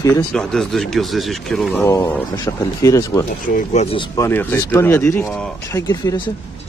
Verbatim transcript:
فيرس واحد زوج كيلو زوج كيلو او ماشي قل الفيرس هو شويه كواز اسبانيا اسبانيا ديريكت شحال قال الفيرس